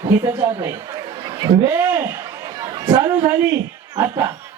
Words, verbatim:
इथं चालू आहे वेळ चालू झाली आता